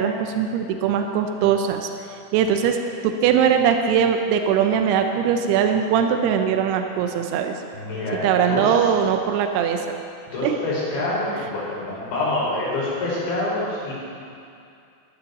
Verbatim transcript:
que son un poquitico más costosas. Y entonces, tú que no eres de aquí de, de Colombia, me da curiosidad en cuánto te vendieron las cosas, ¿sabes? Mira, si te habrán dado o no por la cabeza. dos pescados, bueno, vamos a ver, dos pescados y